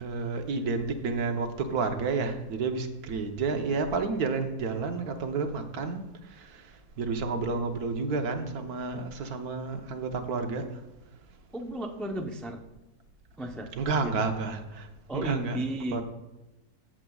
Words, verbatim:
eh, identik dengan waktu keluarga ya. Jadi habis gereja ya paling jalan-jalan atau enggak makan biar bisa ngobrol-ngobrol juga kan sama sesama anggota keluarga. Oh, keluarga besar. Masa? Enggak, enggak, enggak. Oh, enggak, enggak. Di